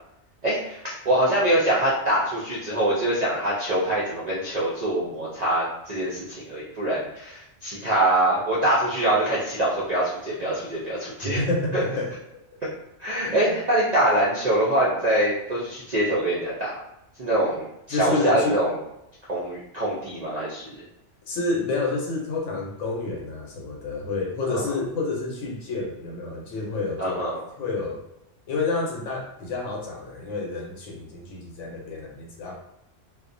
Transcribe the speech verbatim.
哎，我好像没有想他打出去之后，我只有想他球拍怎么跟球做摩擦这件事情而已，不然其他我打出去然后就开始祈祷说不要出界，不要出界，不要出界。哎，那你打篮球的话，你在都是去街头跟人家打，是那种桥下的那种空空地吗？还是？是没有，就是通常公园啊什么的会，或者是、嗯、或者是去gym有没有？就是会有、嗯、会有，因为这样子大比较好找人，因为人群已经聚集在那边了，你只要